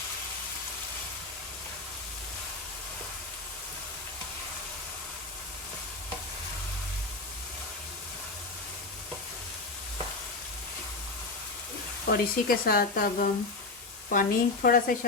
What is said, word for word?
और इसी के साथ अब पानी थोड़ा सा